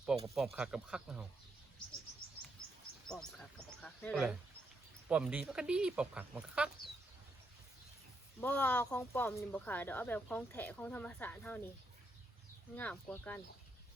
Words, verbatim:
ปอมกับปอมคักกับคักนะฮะปอมคักกับคักนี่เลยปอมดีมันก็ดีปอมคักมันก็คักบ่ของปอมนี่บ่ขายเดี๋ยวเอาแบบของแถะของธรรมศาสตร์เท่านี้งามกว่ากัน